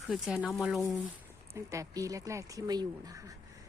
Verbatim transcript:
คือแจนเอามาลงตั้งแต่ปีแรกๆที่มาอยู่นะคะ